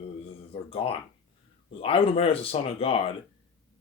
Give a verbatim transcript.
They're gone. Ivan Ramirez, the son of God,